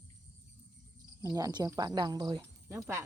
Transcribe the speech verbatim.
มันยันเชียงปากดังบ่อยยังปาก